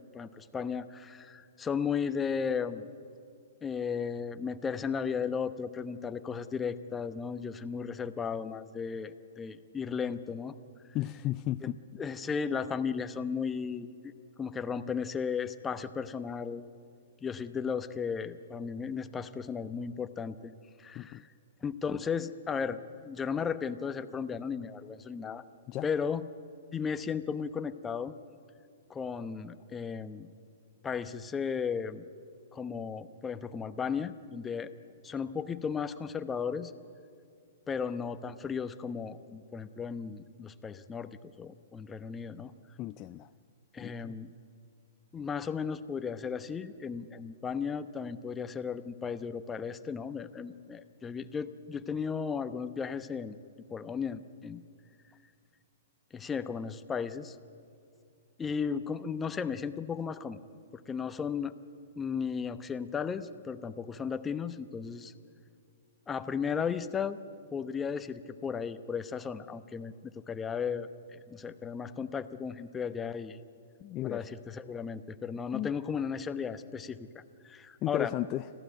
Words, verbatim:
por ejemplo, España, son muy de eh, meterse en la vida del otro, preguntarle cosas directas, ¿no? Yo soy muy reservado, más de, de ir lento, ¿no? Eh, Sí, las familias son muy, como que rompen ese espacio personal. Yo soy de los que, para mí, un espacio personal es muy importante. Entonces, a ver, yo no me arrepiento de ser colombiano, ni me avergüenzo ni nada, Ya. pero sí me siento muy conectado con eh, países eh, como, por ejemplo, como Albania, donde son un poquito más conservadores, pero no tan fríos como, como, por ejemplo, en los países nórdicos o, o en Reino Unido, ¿no? Entiendo. Em, Más o menos podría ser así. En, en Albania también podría ser algún país de Europa del Este, ¿no? Me- me- me- yo, he vi- yo- yo he tenido algunos viajes en, en Polonia, en, en- eh, sí, como en esos países, y como- no sé, me siento un poco más cómodo, porque no son ni occidentales, pero tampoco son latinos, entonces a primera vista podría decir que por ahí, por esa zona, aunque me, me tocaría ver, eh, no sé, tener más contacto con gente de allá y Y para ver. decirte seguramente, pero no, no tengo como una nacionalidad específica. Ahora, Interesante.